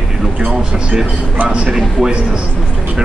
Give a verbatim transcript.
Lo que vamos a hacer van a ser encuestas, pero